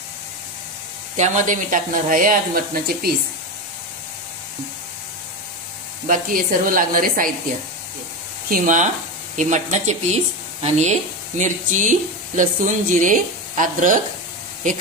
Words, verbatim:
त्यामध्ये मी टाकणार आहे आज मटणाचे पीस. बाकी हे सर्व लागणारे साहित्य खिमा, हे मटणाचे पीस आणि मिरची, लसूण, जिरे, अद्रक